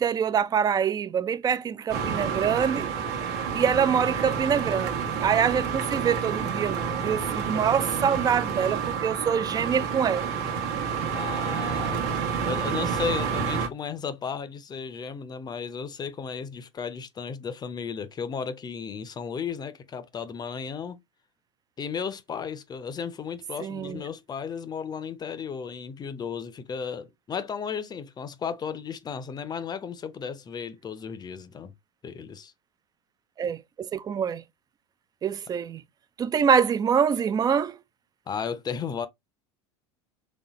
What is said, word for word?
interior da Paraíba, bem pertinho de Campina Grande, e ela mora em Campina Grande. Aí a gente não se vê todo dia, não. Eu sinto a maior saudade dela, porque eu sou gêmea com ela. Eu, eu não sei exatamente como é essa parte de ser gêmeo, né? Mas eu sei como é isso de ficar distante da família. Que eu moro aqui em São Luís, né? Que é a capital do Maranhão. E meus pais, que eu eu sempre fui muito próximo dos Sim. meus pais, eles moram lá no interior, em Pio doze. Fica. Não é tão longe assim, fica umas quatro horas de distância, né? Mas não é como se eu pudesse ver ele todos os dias, então. Ver eles. É, eu sei como é. Eu sei. Tu tem mais irmãos, irmã? Ah, eu tenho. va-